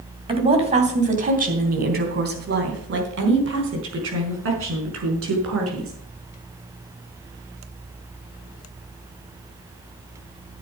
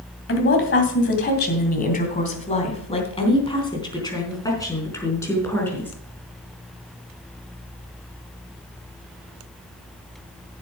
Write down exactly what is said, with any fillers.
And what fastens attention in the intercourse of life, like any passage betraying affection between two parties?